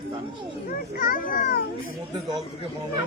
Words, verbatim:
মধ্যে জল থেকে